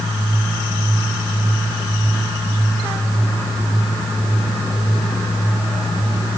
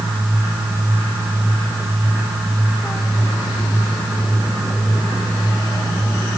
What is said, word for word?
(no speech)